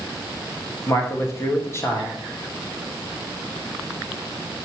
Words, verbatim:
Martha withdrew with the child.